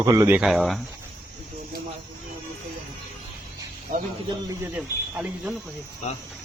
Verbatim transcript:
ખુલ્લું દેખાય હવે આવી રીતે જલ્દી લીધે આલી દીધો ને પછી હા